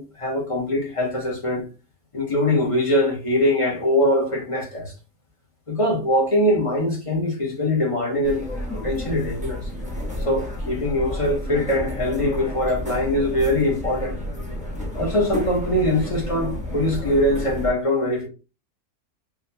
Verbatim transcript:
have a complete health assessment, including vision, hearing, and overall fitness test. Because walking in mines can be physically demanding and potentially dangerous. So, keeping yourself fit and healthy before applying is really important. Also, some companies insist on police clearance and background verification